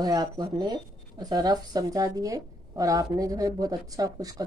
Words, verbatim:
है आपको हमने ऐसा रफ समझा दिए और आपने जो है बहुत अच्छा खुश